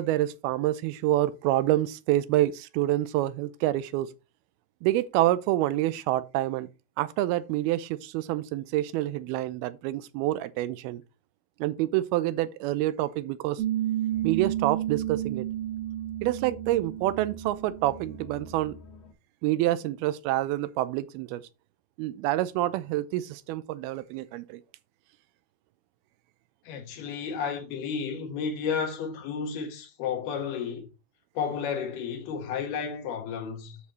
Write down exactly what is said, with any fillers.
there is farmers issue or problems faced by students or healthcare issues, they get covered for only a short time, and after that media shifts to some sensational headline that brings more attention, and people forget that earlier topic because media stops discussing it. It is like the importance of a topic depends on media's interest rather than the public's interest. Mm, that is not a healthy system for developing a country. Actually, I believe media should use its properly popularity to highlight problems,